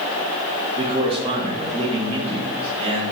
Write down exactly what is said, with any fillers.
We corresponded with leading mediums and